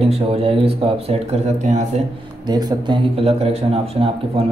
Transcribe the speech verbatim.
Show हो जाएगी, इसको आप सेट कर सकते हैं। यहाँ से देख सकते हैं कि कलर करेक्शन ऑप्शन आपके फ़ोन में